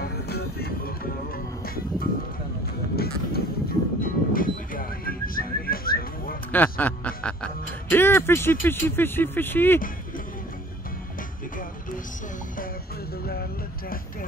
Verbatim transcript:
Here, fishy, fishy, fishy, fishy.